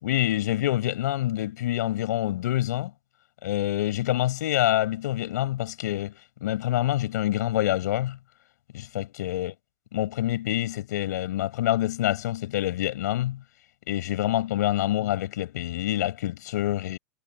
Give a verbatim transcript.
Oui, je vis au Vietnam depuis environ deux ans. Heu, j'ai commencé à habiter au Vietnam parce que, ben, premièrement, j'étais un grand voyageur. J fait que mon premier pays, c'était le ma première destination, c'était le Vietnam et j'ai vraiment tombé en amour avec le pays, la culture et